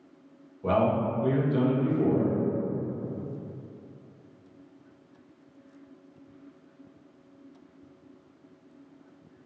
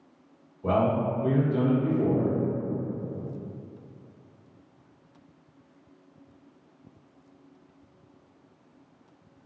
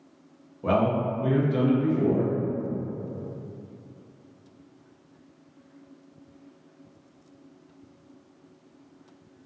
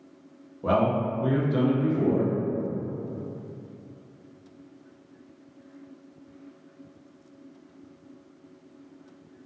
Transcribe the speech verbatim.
Well, we have done it before.